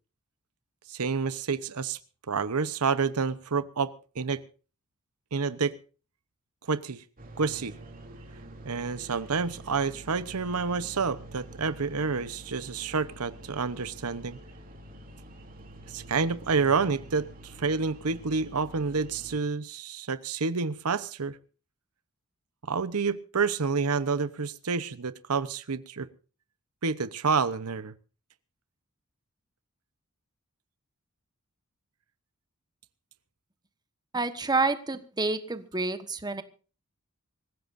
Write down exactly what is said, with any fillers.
Seeing mistakes as progress rather than proof of inadequacy, inadequacy. And sometimes I try to remind myself that every error is just a shortcut to understanding. It's kind of ironic that failing quickly often leads to succeeding faster. How do you personally handle the frustration that comes with repeated trial and error? I try to take breaks when I